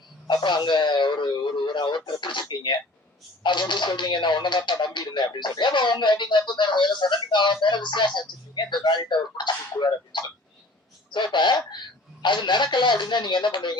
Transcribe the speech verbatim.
அப்ப அங்க ஒரு ஒரு ஒருத்தரை பிடிச்சிருக்கீங்க. அப்ப வந்து சொல்றீங்க நான் ஒன்னதான் நம்பி இருந்தேன் அப்படின்னு சொல்லி. அப்ப உங்க நீங்க வந்து வேலை சொன்னா நீங்க அவன் மேல விசுவாசம் வச்சிருக்கீங்க, இந்த நாளைக்கு அவர் பிடிச்சி கொடுக்குவார் அப்படின்னு சொல்லி. சோ இப்ப அது நடக்கல அப்படின்னா நீங்க என்ன பண்ணுவீங்க?